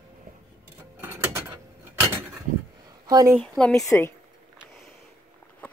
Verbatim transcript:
Honey, let me see.